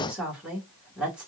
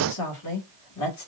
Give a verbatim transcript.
softly. "Let's